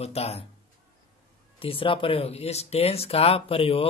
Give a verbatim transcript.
होता है। तीसरा प्रयोग, इस टेंस का प्रयोग